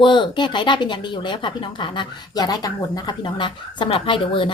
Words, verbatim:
เวอร์แก้ไขได้เป็นอย่างดีอยู่แล้วค่ะพี่น้องค่ะนะอย่าได้กังวลนะคะพี่น้องนะสำหรับไพ่เดอะเวอร์นะ